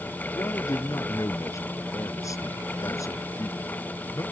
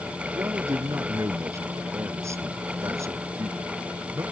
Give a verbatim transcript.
Warner did not know much of the band's style or that sort of people, but